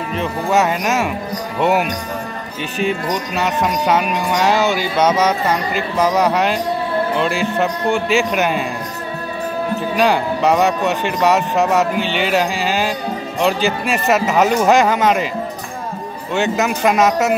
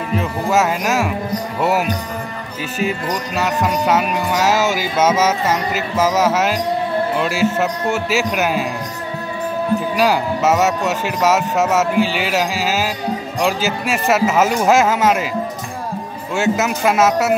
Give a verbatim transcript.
जो हुआ है ना होम, इसी भूतनाथ शमशान में हुआ है और ये बाबा तांत्रिक बाबा है और ये सबको देख रहे हैं, ठीक ना। बाबा को आशीर्वाद सब आदमी ले रहे हैं और जितने श्रद्धालु है हमारे वो एकदम सनातन